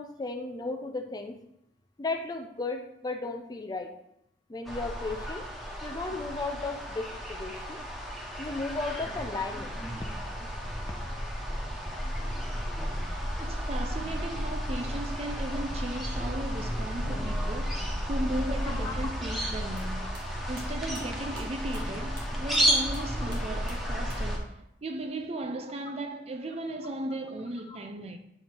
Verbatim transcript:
saying no to the things that look good but don't feel right. When you're patient, you don't move out of desperation, you move out of alignment. It's fascinating how patience can even change how you respond to people who move at a different pace than you. Instead of getting irritated when someone is slower or faster, you begin to understand that everyone is on their own timeline.